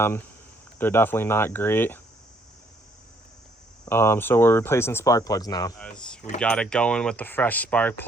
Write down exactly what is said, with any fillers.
Um, they're definitely not great. Um, so we're replacing spark plugs now. We got it going with the fresh spark plug.